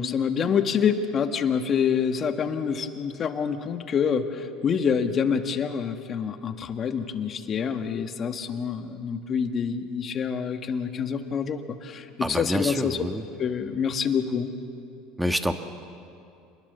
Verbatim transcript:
Ça m'a bien motivé. Voilà, tu m'as fait ça a permis de me f me faire rendre compte que, heu, oui, il y a il y a matière à faire un un travail dont on est fier et ça sans, heu, non plus y dé y faire, heu, quin quinze heures par jour, quoi et Ah tout bah, ça, c'est bien grâce sûr, à toi. oui, oui. Heu, merci beaucoup, hein. Mais je t'en